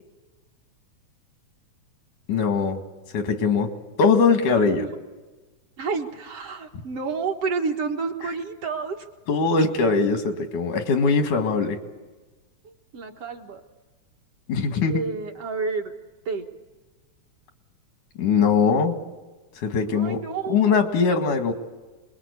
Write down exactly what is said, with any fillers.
No, se te quemó todo el cabello. Ay, no, pero si son dos colitas. Todo el cabello se te quemó. Es que es muy inflamable. La calva. Eh, a ver, T. No, se te Ay, quemó no. una pierna.